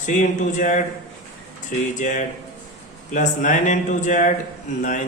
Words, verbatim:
three into z, three z plus nine into z, nine